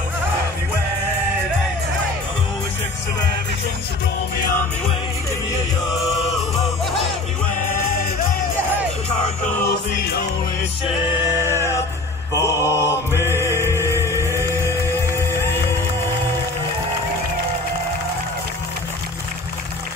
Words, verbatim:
On my way, although it's six of every since you throw me on my way. Give me a yo, on my way. The cargo's the only ship for me.